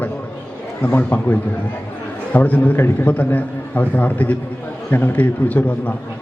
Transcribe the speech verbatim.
നമ്മൾ പങ്കുവയ്ക്കുന്നത്. അവിടെ ചെന്നത് കഴിക്കുമ്പോൾ തന്നെ അവർ പ്രാർത്ഥിക്കും, ഞങ്ങൾക്ക് ഈ കുഴിച്ചോറ് വന്ന